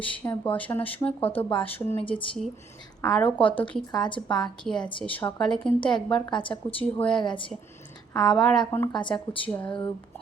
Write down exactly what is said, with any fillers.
বসানোর সময় কত বাসন মেজেছি, আরও কত কি কাজ বাকি আছে। সকালে কিন্তু একবার কাচাকুচি হয়ে গেছে, আবার এখন কাচাকুচি